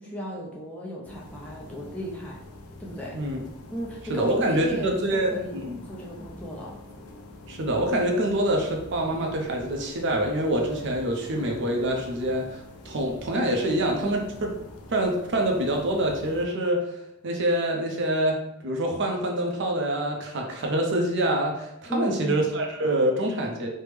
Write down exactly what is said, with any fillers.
需要有多有才华，有多厉害，对不对？嗯嗯，是的，我感觉这个最做这个工作了。是的，我感觉更多的是爸爸妈妈对孩子的期待吧，因为我之前有去美国一段时间，同同样也是一样，他们赚赚的比较多的其实是那些那些，比如说换换灯泡的呀，卡卡车司机啊，他们其实算是中产阶